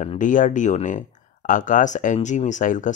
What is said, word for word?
D R D O ने आकाश N G missile का